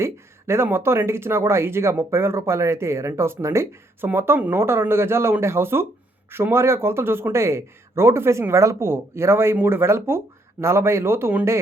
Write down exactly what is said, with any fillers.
లేదా మొత్తం రెంట్కి ఇచ్చినా కూడా ఈజీగా ముప్పై వేల రూపాయలు అయితే రెంట్ వస్తుందండి. సో మొత్తం నూట రెండు గజాల్లో ఉండే హౌసు సుమారుగా కొలతలు చూసుకుంటే రోడ్డు ఫేసింగ్ వెడల్పు ఇరవై మూడు వెడల్పు నలభై లోతు ఉండే